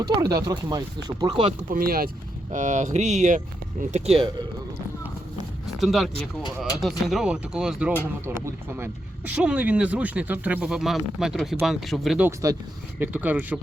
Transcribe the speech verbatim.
Мотори, да, трохи мають, що, прокладку поміняти, е, гріє, таке е, стандартні, як одноциліндрового, такого здорового мотора будуть моменти. Шумний він незручний, то треба мати трохи банки, щоб в рядок стати, як то кажуть, щоб